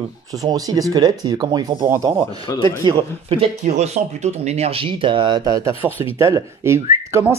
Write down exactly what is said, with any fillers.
ce sont aussi des squelettes, et comment ils font pour entendre. Peut-être qu'ils re, peut-être qu'ils ressentent plutôt ton énergie, ta, ta, ta force vitale, et comment